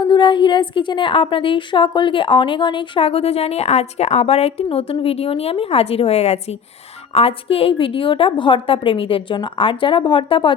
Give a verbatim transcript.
বন্ধুরা হিরাজ কিচেনে আপনাদের সকলকে অনেক অনেক স্বাগত জানিয়ে আজকে আবার একটি নতুন ভিডিও নিয়ে আমি হাজির হয়ে গেছি। আজকে এই ভিডিওটা ভর্তা প্রেমীদের জন্য, আর যারা ভর্তা